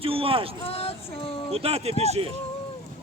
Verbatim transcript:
Уважність. Куди ти біжиш?